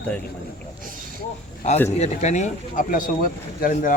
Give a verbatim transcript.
आज या ठिकाणी आपल्यासोबत जालिंदर